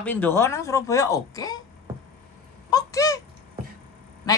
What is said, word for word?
Pindoho nang Surabaya oke. Oke. Nek